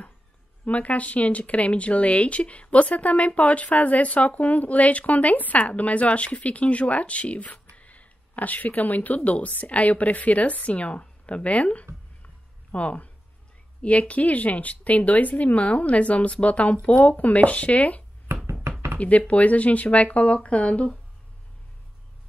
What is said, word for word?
uma caixinha de creme de leite. Você também pode fazer só com leite condensado, mas eu acho que fica enjoativo. Acho que fica muito doce. Aí eu prefiro assim, ó, tá vendo? Ó. E aqui, gente, tem dois limão, nós vamos botar um pouco, mexer. E depois a gente vai colocando